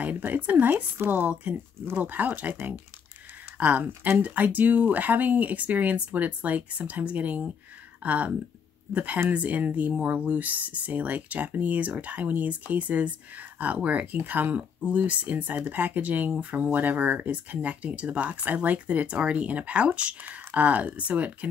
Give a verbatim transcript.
but it's a nice little little pouch, I think. Um, and I do, having experienced what it's like sometimes getting um, the pens in the more loose, say like Japanese or Taiwanese cases, uh, where it can come loose inside the packaging from whatever is connecting it to the box. I like that it's already in a pouch, uh, so it can